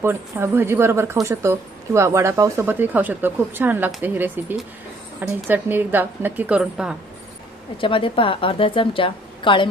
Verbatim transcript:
पण भजी बरोबर खाऊ शकतो किंवा वडापाव सोबतही खाऊ शकतो. खूप छान लागते ही रेसिपी. आणि चटणी एकदा नक्की करून पहा. याच्यामध्ये पहा अर्धा चमचा काळे